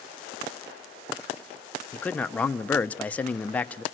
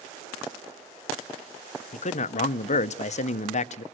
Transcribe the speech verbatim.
You could not wrong the birds by sending them back to the